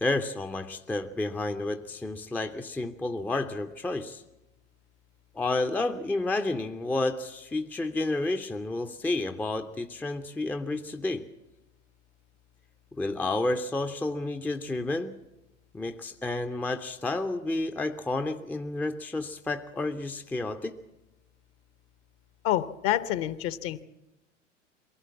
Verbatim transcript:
There's so much depth behind what seems like a simple wardrobe choice. I love imagining what future generation will say about the trends we embrace today. Will our social media driven mix and match style be iconic in retrospect or just chaotic? Oh, that's an interesting